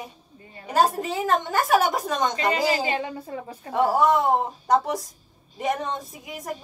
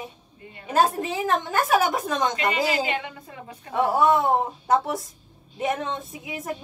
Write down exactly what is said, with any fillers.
Eh, nasa, di, na, nasa labas naman kami. Kaya nga, kaya lang nasa labas kami. Oo. Tapos, di ano, sige,